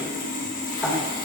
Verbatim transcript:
(no speech)